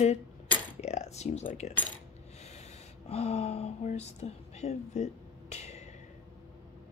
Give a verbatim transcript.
it? Yeah, it seems like it. Oh, where's the pivot?